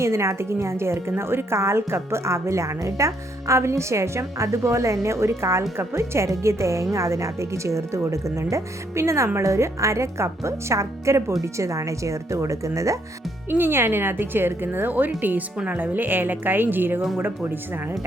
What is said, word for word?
ഇതിനകത്തേക്ക് ഞാൻ ചേർക്കുന്ന ഒരു കാൽ കപ്പ് അവിലാണ് കേട്ടോ. അവിന് ശേഷം അതുപോലെ തന്നെ ഒരു കാൽ കപ്പ് ചിരകിയ തേങ്ങ അതിനകത്തേക്ക് ചേർത്ത് കൊടുക്കുന്നുണ്ട്. പിന്നെ നമ്മളൊരു അര കപ്പ് ശർക്കര പൊടിച്ചതാണ് ചേർത്ത് കൊടുക്കുന്നത്. ഇനി ഞാൻ ഇതിനകത്ത് ചേർക്കുന്നത് ഒരു ടീസ്പൂൺ അളവിൽ ഏലക്കായും ജീരകവും കൂടെ പൊടിച്ചതാണ് കേട്ടോ.